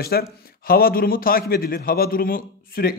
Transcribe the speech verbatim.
Arkadaşlar hava durumu takip edilir. Hava durumu sürekli